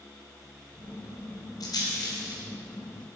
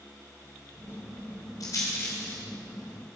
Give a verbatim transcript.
(no speech)